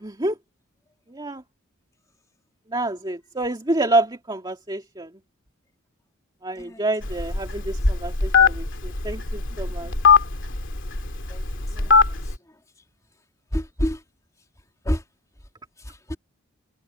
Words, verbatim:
Mm-hmm. Yeah, that's it. So it's been a lovely conversation. I Yes. enjoyed uh, having this conversation with you. Thank you so much. Thank you so much. So much.